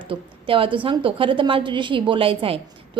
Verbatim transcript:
तेव्हा तो सांगतो, खरं तर मला तुझ्याशी बोलायचं आहे.